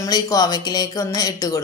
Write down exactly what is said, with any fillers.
നമ്മൾ ഈ കോവയ്ക്കിലേക്ക് ഒന്ന് ഇട്ട് കൊടുക്കും.